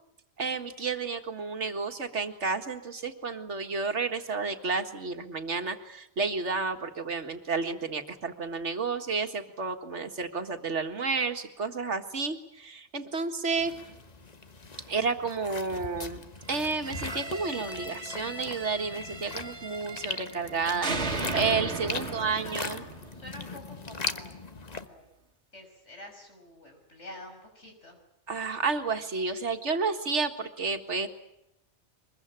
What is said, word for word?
Eh, mi tía tenía como un negocio acá en casa, entonces cuando yo regresaba de clase y en las mañanas le ayudaba, porque obviamente alguien tenía que estar cuidando el negocio, ella se ocupaba como de hacer cosas del almuerzo y cosas así. Entonces era como, eh, me sentía como en la obligación de ayudar y me sentía como muy sobrecargada. El segundo año, Suena un poco como que era su empleada un poquito. ah, algo así, o sea, yo lo hacía porque pues